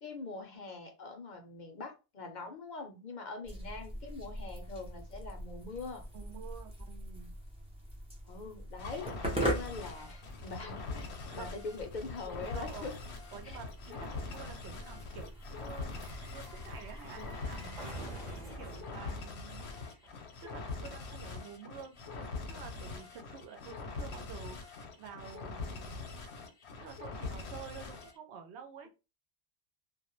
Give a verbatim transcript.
cái mùa hè ở ngoài miền Bắc là nóng, đúng hông? Nhưng mà ở miền Nam cái mùa hè thường là sẽ là mùa mưa. Mùa mưa, ừm. Ừ, đấy, cho nên là bà bà đã chuẩn bị tinh thần về cái đó chưa? Ủa, nhưng mà mùa mưa là kiểu nào? Kiểu mưa mưa cuối ngày á hay là kiểu là tức là tôi đang không phải là mùa mưa, nhưng mà bởi vì thật sự là tôi cũng chưa bao giờ vào tức là tôi chỉ vào chơi thôi, tôi cũng không ở lâu ấy.